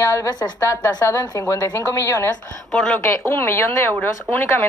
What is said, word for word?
Alves está tasado en cincuenta y cinco millones, por lo que un millón de euros únicamente